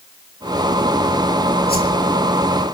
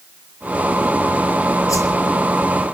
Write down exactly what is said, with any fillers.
(no speech)